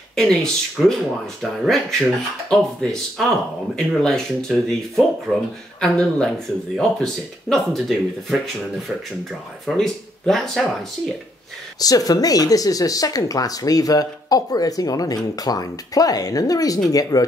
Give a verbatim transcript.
in a screw-wise direction of this arm in relation to the fulcrum and the length of the opposite. Nothing to do with the friction and the friction drive, or at least that's how I see it. So for me, this is a second-class lever operating on an inclined plane, and the reason you get rotation